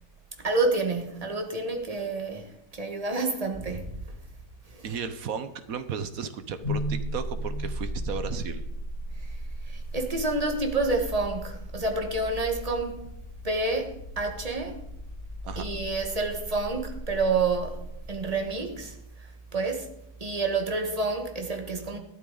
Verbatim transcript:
Algo tiene, algo tiene que, que ayuda bastante. ¿Y el funk lo empezaste a escuchar por TikTok o porque fuiste a Brasil? Es que son dos tipos de funk, o sea, porque uno es con P H Ajá. y es el funk, pero en remix, pues, y el otro, el funk, es el que es como